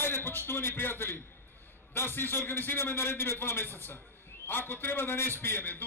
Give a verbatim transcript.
Хайде, почитувани приятели, да се изорганизираме наредниве два месеца. Ако треба да не спиеме,